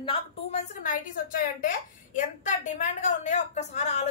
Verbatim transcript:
నాకు two months కి nighties వచ్చాయంటే ఎంత డిమాండ్ గా ఉన్నాయో ఒక్కసారి ఆలోచించండి.